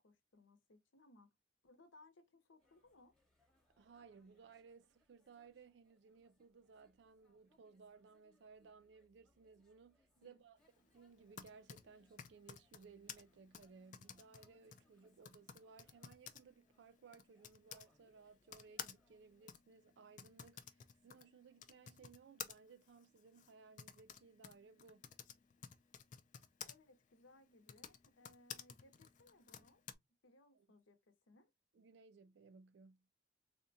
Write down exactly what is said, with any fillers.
koşturması için ama burada daha önce kimse oturdu mu? Hayır, bu daire sıfır daire, henüz yeni yapıldı zaten. Bu tozlardan vesaire de anlayabilirsiniz bunu. Size bahsettiğim gibi gerçekten çok geniş, yüz elli metrekare bir daire, çocuk odası var. Hemen yakında bir park var, çocuğunuz varsa rahatça oraya gidip gelebilirsiniz. Aydınlık. Sizin hoşunuza gitmeyen şey ne oldu? Bence tam sizin hayalinizdeki daire bu. Evet, güzel gibi. Ee, cephesi ne bunun? Biliyor musunuz cephesini? Güney cepheye bakıyor.